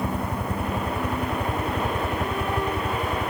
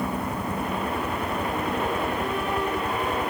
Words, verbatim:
(no speech)